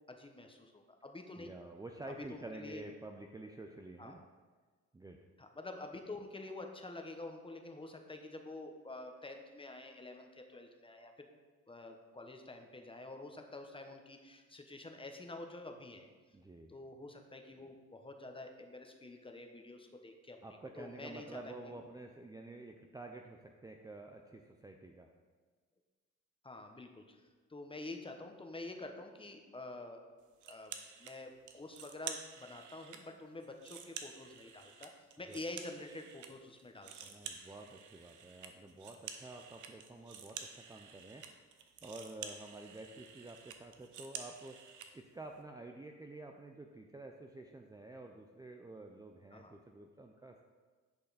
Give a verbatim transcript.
अजीब महसूस होगा। अभी तो नहीं, या वो शाय अभी फ़ील तो उनके लिए करेंगे पब्लिकली, सोशली, हाँ? हाँ। गुड। हाँ, मतलब अभी तो उनके लिए वो अच्छा लगेगा उनको, लेकिन हो सकता है कि जब वो अ, टेंथ में आएँ, इलेवेंथ या ट्वेल्थ में आएँ या फिर अ, कॉलेज टाइम पे जाएँ और हो सकता है उस टाइम उनकी सिचुएशन ऐसी ना हो जो अभी है। जी। तो हो सकता है कि वो बहुत ज़्यादा एम्बैरेस फ़ील करें वीडियोज़ को देख के अपने आपका को, तो कहने का मैं नहीं मतलब चाहता कि वो अपने स यानी एक टारगेट हो सकते हैं एक अच्छी सोसाइटी का। हाँ, बिल्कुल। तो मैं यही चाहता हूँ, तो मैं ये करता हूँ कि अ अ, मैं पोस्ट वगैरह बनाता हूँ बट उनमें बच्चों के फ़ोटोज़ नहीं डालता। मैं गुड। एआई जनरेटेड फ़ोटोज़ उसमें डालता हूँ। नहीं, बहुत अच्छी बात है। आपने बहुत अच्छा आपका प्लेटफ़ॉर्म और बहुत अच्छा काम कर रहे हैं और हमारी बेस्ट विशेज़ आपके साथ है। तो आप इसका अपना आइडिया के लिए आपने जो टीचर एसोसिएशंस हैं और दूसरे अ, लोग हाँ, हैं, हाँ। दूसरे ग्रुप्स हैं, उनका